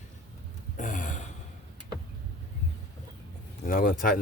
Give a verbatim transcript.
Now I'm going to tighten